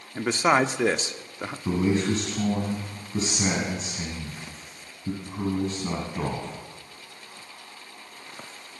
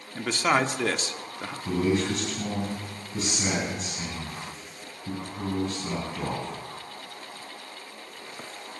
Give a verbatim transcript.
And besides this, the, the lace was torn, the satin stained, the pearls knocked off.